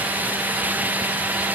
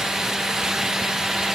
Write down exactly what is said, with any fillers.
(no speech)